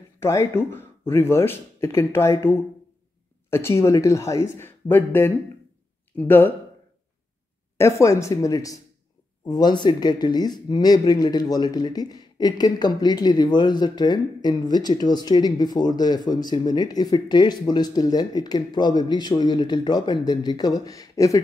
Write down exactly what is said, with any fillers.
try to reverse, it can try to achieve a little highs, but then the F O M C minutes, once it get released, may bring little volatility. It can completely reverse the trend in which it was trading before the F O M C minute. If it trades bullish till then, it can probably show you a little drop and then recover. If it